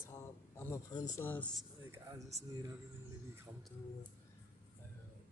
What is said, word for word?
top. I'm a princess. Like, I just need everything to be comfortable.